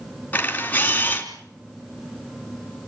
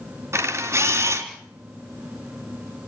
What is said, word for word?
(no speech)